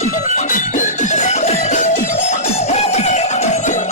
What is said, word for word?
(no speech)